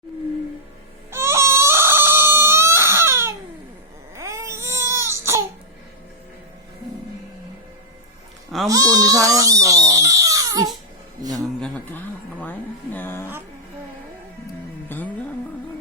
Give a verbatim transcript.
Ampun disayang dong. Ih, jangan galak-galak namanya. Jangan galak.